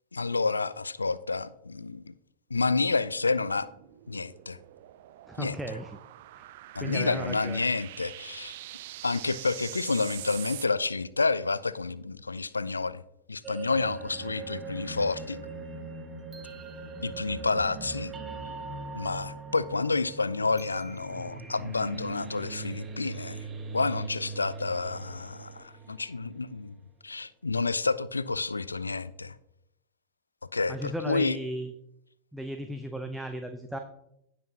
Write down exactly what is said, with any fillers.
Allora, ascolta, mh, Manila in sé non ha niente, Ok, niente. quindi Manila avevano non ha ragione. niente, anche perché qui fondamentalmente la civiltà è arrivata con, i- con gli spagnoli. Gli spagnoli hanno costruito i primi forti, i primi palazzi, ma poi quando gli spagnoli hanno abbandonato le Filippine, qua non c'è stata, non, c'è- non è stato più costruito niente. Ok, Ma ci per sono cui dei- degli edifici coloniali da visitare?